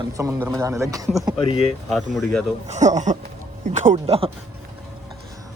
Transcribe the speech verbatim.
समुद्र में जाने लग गए तो। और ये हाथ मुड़ गया तो गौडा